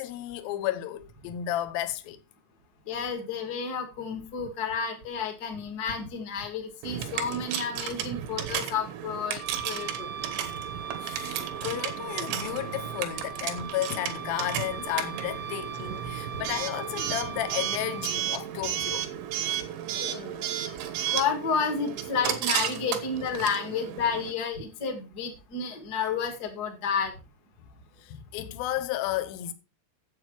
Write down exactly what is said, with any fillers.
Sensory overload in the best way. Yes, the way of kung fu karate, I can imagine. I will see so many amazing photos of uh, Kyoto. Kyoto is beautiful. The temples and the gardens are breathtaking, but I also love the energy of Tokyo. What was it like navigating the language barrier? It's a bit n- nervous about that. It was uh, easy.